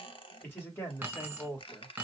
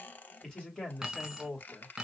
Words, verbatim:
It is again the same author.